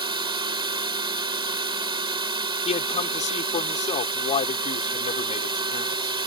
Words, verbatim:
He had come to see for himself why the goose had never made its appearance.